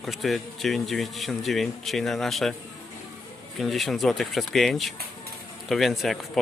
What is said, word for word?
Kosztuje dziewięć dziewięćdziesiąt dziewięć, czyli na nasze pięćdziesiąt złotych przez pięć to więcej jak w